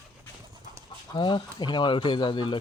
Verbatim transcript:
হ্যাঁ এখানে আমার উঠে যা দিল